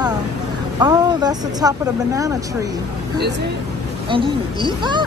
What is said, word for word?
Oh, that's the top of the banana tree. Is it? And do you eat that?